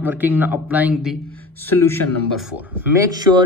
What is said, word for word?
working. Now applying the solution number four. Make sure